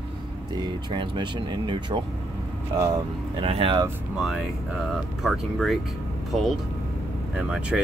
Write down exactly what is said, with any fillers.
the transmission in neutral, um, and I have my uh, parking brake pulled and my trailer